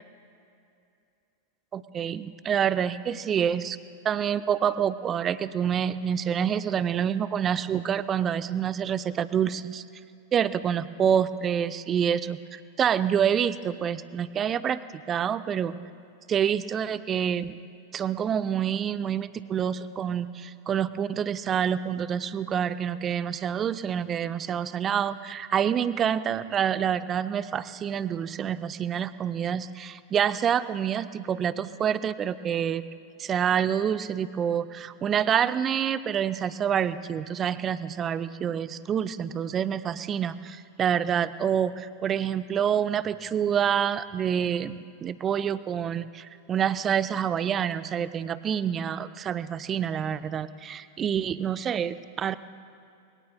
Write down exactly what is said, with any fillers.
Okey, la verdad es que sí, es también poco a poco. Ahora que tú me mencionas eso, también lo mismo con el azúcar cuando a veces uno hace recetas dulces, ¿cierto? Con los postres y eso. O sea, yo he visto, pues, no es que haya practicado, pero sí he visto de que son como muy muy meticulosos con con los puntos de sal, los puntos de azúcar, que no quede demasiado dulce, que no quede demasiado salado. A mí me encanta, la la verdad me fascina el dulce, me fascinan las comidas, ya sea comidas tipo plato fuerte, pero que sea algo dulce, tipo una carne, pero en salsa barbecue. Tú sabes que la salsa barbecue es dulce, entonces me fascina, la verdad. O, por ejemplo, una pechuga de, de pollo con una salsa hawaiana, o sea, que tenga piña, o sea, me fascina, la verdad. Y no sé,